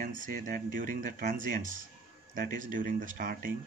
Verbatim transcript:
can say that during the transients, that is during the starting